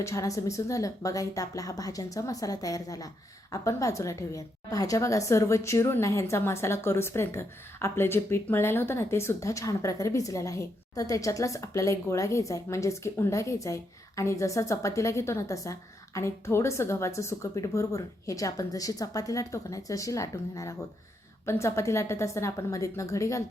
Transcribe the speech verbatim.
छान असं मिसळून झालं बघा. इथं आपला हा भाज्यांचा मसाला तयार झाला. आपण बाजूला ठेवूयात. भाज्या बघा सर्व चिरून ना ह्यांचा मसाला करूसपर्यंत आपलं जे पीठ मळलेलं होतं ना ते सुद्धा छान प्रकारे भिजलेलं आहे. तर त्याच्यातलाच आपल्याला एक गोळा घ्यायचा आहे, म्हणजेच की उंडा घ्यायचा आहे. आणि जसा चपातीला घेतो ना तसा, आणि थोडंसं गव्हाचं सुकं पीठ भरभरून ह्याची आपण जशी चपाती लाटतो का नाही तशी लाटून घेणार आहोत. पण चपाती लाटत असताना आपण मधीतनं घडी घालतो.